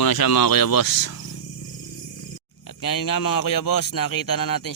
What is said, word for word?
muna siya mga kuya boss. At ngayon nga mga kuya boss, nakita na natin